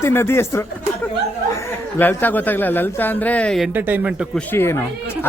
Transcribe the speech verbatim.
ನದಿ ಹೆಸರು ಲಲಿತಾ ಗೊತ್ತಾಗಲ್ಲ. ಲಲಿತಾ ಅಂದ್ರೆ ಎಂಟರ್ಟೈನ್ಮೆಂಟ್, ಖುಷಿ ಏನು